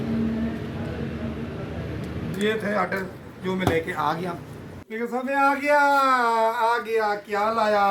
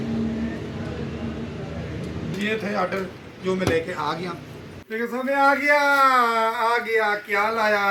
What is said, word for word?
ये थे ऑर्डर जो मैं लेके आ गया। देखो सब आ गया आ गया क्या लाया।